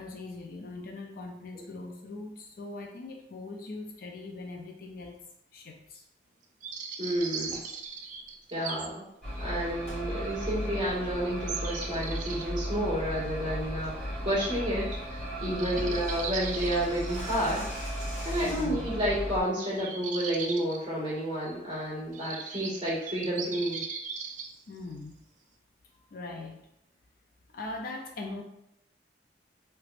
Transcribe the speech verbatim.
easily. You know, internal confidence grows roots. So I think it holds you steady when everything else shifts. Hmm. Yeah, and recently I'm learning to trust my decisions more rather than uh, questioning it, even uh, when they are very hard. And I don't need like constant approval anymore from anyone, and that feels like freedom to me. Hmm. Right. Uh, that's emo-